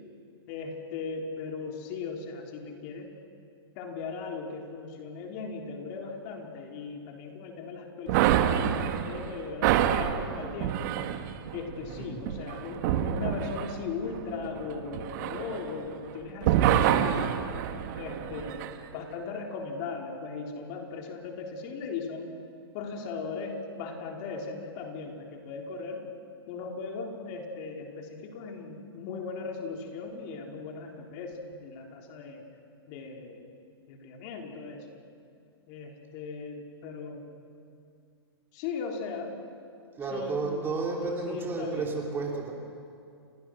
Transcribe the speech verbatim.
Este, pero sí, o sea, si te quieres cambiar algo que funcione bien y te dure bastante, y también con el tema de las actualizaciones, este sí, o sea, una versión así ultra o, o, o tienes así, este, bastante recomendable, pues, y son más, precios bastante accesibles y son procesadores bastante decentes también, pues, que pueden correr unos juegos este, específicos en muy buena resolución y a muy buenas F P S, y la tasa de, de, de enfriamiento, eso. Este, pero sí, o sea, claro, todo, todo depende mucho del presupuesto.